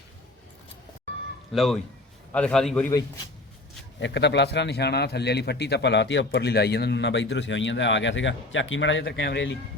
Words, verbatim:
ਲਓ ਜੀ ਆ ਦਿਖਾ ਦੀ ਗੋਰੀ ਬਾਈ, ਇੱਕ ਤਾਂ ਪਲਾਸਟਰ ਨਿਸ਼ਾਨ ਆ ਥੱਲੇ ਵਾਲੀ ਫੱਟੀ ਤਾਂ ਆਪਾਂ ਲਾਤੀ, ਉੱਪਰਲੀ ਲਾਈ ਜਾਂਦਾ ਨਾ ਬਾਈ, ਇੱਧਰੋਂ ਸਿਆਈਆਂ ਦਾ ਆ ਗਿਆ ਸੀਗਾ। ਝਾਕੀ ਮਾੜਾ ਜਿਹਾ ਤਾਂ ਕੈਮਰੇ ਲਈ